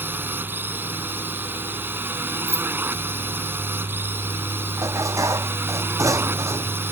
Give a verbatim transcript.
(no speech)